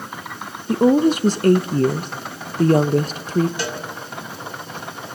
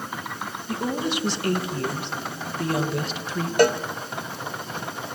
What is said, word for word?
The oldest was eight years, the youngest three.